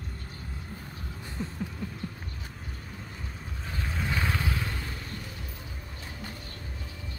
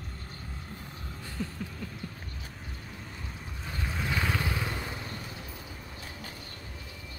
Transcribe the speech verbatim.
(no speech)